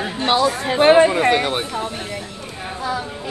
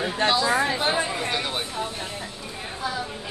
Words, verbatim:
Multiple. Wait, wait, okay.